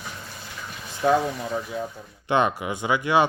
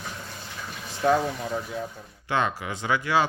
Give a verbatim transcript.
Ставимо радіатор. Так, з радіатором